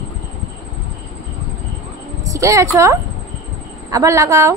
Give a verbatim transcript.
শিখে গেছো? আবার লাগাও।